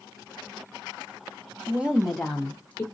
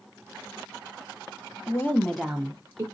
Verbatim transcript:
Well, madame, it